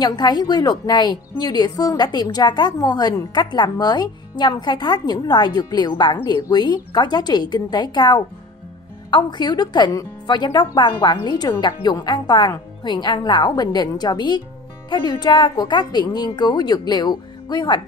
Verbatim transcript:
Nhận thấy quy luật này, nhiều địa phương đã tìm ra các mô hình, cách làm mới nhằm khai thác những loài dược liệu bản địa quý, có giá trị kinh tế cao. Ông Khiếu Đức Thịnh, Phó Giám đốc Ban Quản lý rừng đặc dụng an toàn, huyện An Lão, Bình Định cho biết, theo điều tra của các viện nghiên cứu dược liệu, quy hoạch